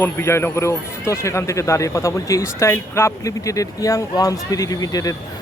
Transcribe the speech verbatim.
বিজয়নগরে অবস্থিত, সেখান থেকে দাঁড়িয়ে কথা বলছি স্টাইল ক্রাফট লিমিটেডের, ইয়াং ওয়ান স্পিরিট লিমিটেডের